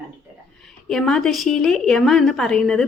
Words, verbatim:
യമദശയിലെ യമ എന്ന് പറയുന്നത്